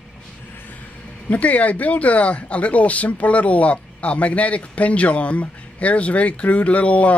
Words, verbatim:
Okay, I built a, a little simple little uh, uh, magnetic pendulum. Here's a very crude little uh,